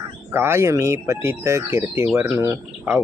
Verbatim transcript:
कायमी पतित कीर्तीवरनु